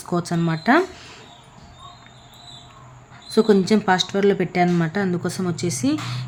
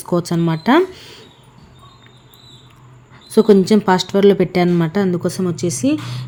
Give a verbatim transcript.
చేసుకోవచ్చు అనమాట. సో కొంచెం ఫాస్ట్ వర్లో పెట్టాను అనమాట, అందుకోసం వచ్చేసి